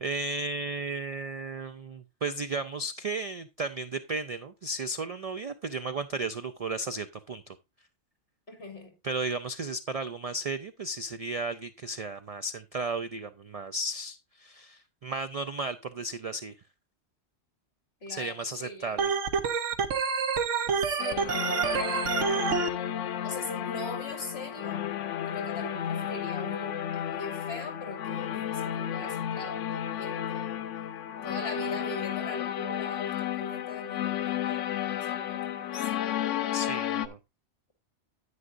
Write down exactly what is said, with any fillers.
Em, pues digamos que también depende, ¿no? Si es solo novia, pues yo me aguantaría su locura hasta cierto punto. Pero digamos que si es para algo más serio, pues sí sería alguien que sea más centrado y digamos más, más normal, por decirlo así. Sería Claro, más sí, yo aceptable. sí. O sea, si novio serio, creo que también preferiría uno a alguien feo, pero que fuese un poco descentrado también, que toda la vida viviendo la locura o estar pendiente de la locura, sinceramente no sé. Sí, no.